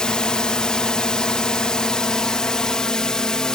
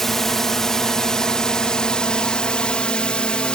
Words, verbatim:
(no speech)